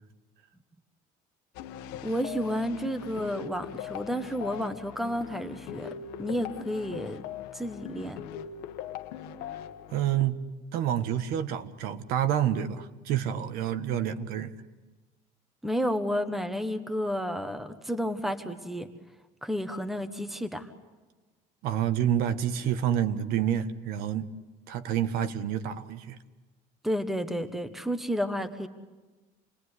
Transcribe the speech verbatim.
我喜欢这个网球，但是我网球刚刚开始学，你也可以自己练。嗯，但网球需要找找个搭档，对吧？最少要要两个人。没有，我买了一个自动发球机，可以和那个机器打。啊，就你把机器放在你的对面，然后他他给你发球，你就打回去。对对对对，出去的话可以。